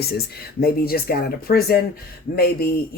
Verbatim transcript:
Maybe you just got out of prison. Maybe